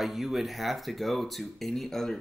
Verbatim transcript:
You would have to go to any other